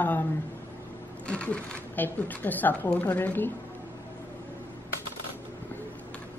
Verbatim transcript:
Um, I put, I put the support already.